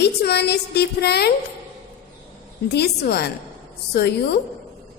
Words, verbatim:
Which one is different? This one. So you